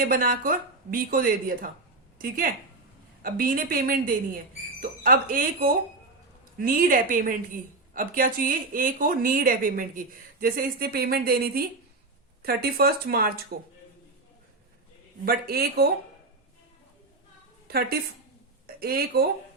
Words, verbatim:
बनाकर बी को दे दिया था, ठीक है। अब बी ने पेमेंट देनी है, तो अब ए को नीड है पेमेंट की। अब क्या चाहिए, ए को नीड है पेमेंट की। जैसे इसने पेमेंट देनी थी थर्टी फर्स्ट मार्च को, बट ए को थर्टी ए को